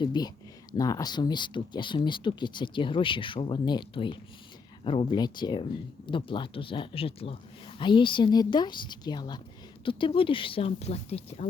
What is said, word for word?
тобі на сумістуки. А сумістуки – це ті гроші, що вони той роблять доплату за житло. А якщо не дасть Кела, то ти будеш сам платити.